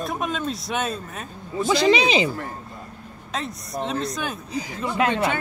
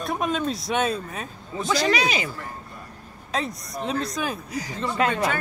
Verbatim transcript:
Come on, let me sing, man. What's, What's your name? Ace, let me sing. You gonna give me a change?